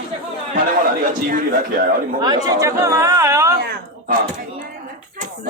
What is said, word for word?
反正我那里要几米的天，然后你摸不到。啊，去吃饭啊！啊。